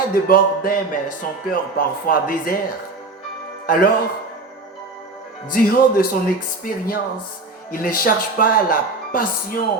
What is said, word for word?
débordait, mais son cœur parfois désert. Alors, durant de son expérience, il ne cherche pas la passion